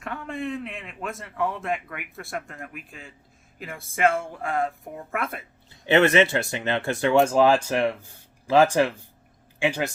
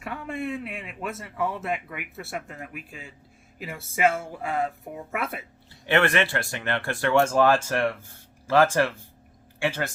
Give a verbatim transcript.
common, and it wasn't all that great for something that we could, you know, sell uh, for profit. It was interesting, though, because there was lots of lots of interest